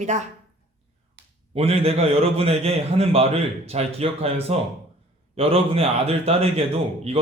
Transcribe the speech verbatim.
오늘 내가 여러분에게 하는 말을 잘 기억하여서 여러분의 아들, 딸에게도 이것